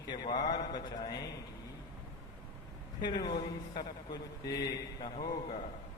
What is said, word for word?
के वार बचाएंगी, फिर वही सब कुछ देखना होगा।